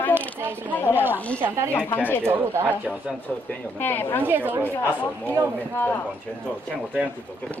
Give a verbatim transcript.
你想到你用螃蟹走路的，脚向侧边有没有？哎，螃蟹走路就好，他手摸后面，人往前走，像我这样子走就。